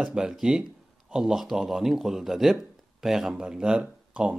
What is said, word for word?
balki Alloh taoloning qo'lida deb payg'ambarlar qavm